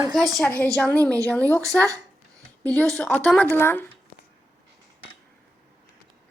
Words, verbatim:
Arkadaşlar heyecanlıyım heyecanlı. Yoksa biliyorsun atamadı lan.